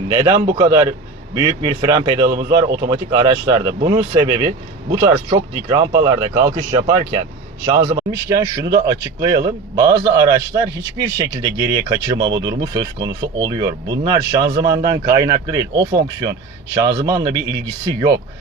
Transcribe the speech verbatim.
Neden bu kadar büyük bir fren pedalımız var otomatik araçlarda? Bunun sebebi bu tarz çok dik rampalarda kalkış yaparken şanzımanmışken şunu da açıklayalım. Bazı araçlar hiçbir şekilde geriye kaçırmama durumu söz konusu oluyor. Bunlar şanzımandan kaynaklı değil. O fonksiyon şanzımanla bir ilgisi yok.